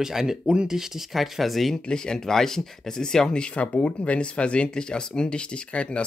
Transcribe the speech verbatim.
durch eine Undichtigkeit versehentlich entweichen. Das ist ja auch nicht verboten, wenn es versehentlich aus Undichtigkeiten aus